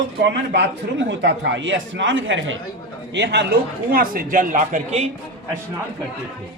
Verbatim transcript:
Common bathroom होता था, ये स्नान घर है। यहाँ लोग कुआं से जल ला करके स्नान करते थे।